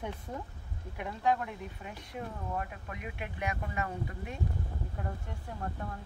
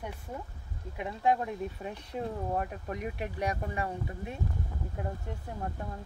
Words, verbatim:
ఇక్కడంతా కూడా ఇది ఫ్రెష్ వాటర్ పొల్యూటెడ్ లేకుండా ఉంటుంది. ఇక్కడ వచ్చేసి మొత్తం